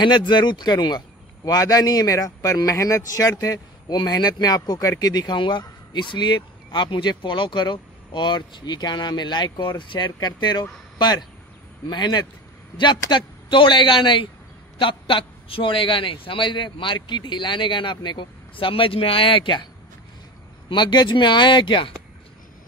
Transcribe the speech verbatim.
मेहनत ज़रूर करूँगा, वादा नहीं है मेरा, पर मेहनत शर्त है, वो मेहनत मैं आपको करके दिखाऊंगा। इसलिए आप मुझे फॉलो करो और ये क्या नाम है, लाइक और शेयर करते रहो। पर मेहनत जब तक तोड़ेगा नहीं तब तक छोड़ेगा नहीं, समझ रहे? मार्केट हिलाने का ना अपने को, समझ में आया क्या? मगज में आया क्या?